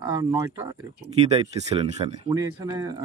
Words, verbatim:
নয়টা এরকম। কি দায়িত্বে ছিলেন এখানে? উনি এখানে